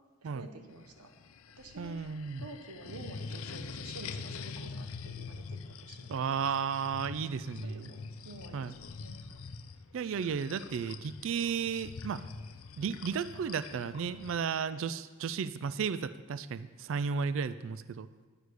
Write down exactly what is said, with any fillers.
はい。出てきました。私うーの同ん。期の家森女性の女子率がすごく高いって言われてるんですよね。ああ、いいですね。もうあれはい。ですよね。いやいやいや、だって理系、まあ、理、理学部だったらね、まだ女子、女子率、まあ生物だったら確かにさん、よん割ぐらいだと思うんですけど、